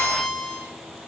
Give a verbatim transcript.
(no speech)